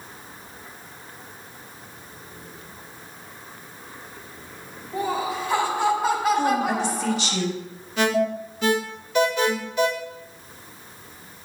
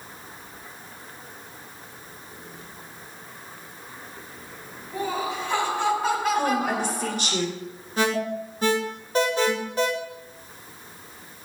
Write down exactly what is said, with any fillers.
Come, I beseech you.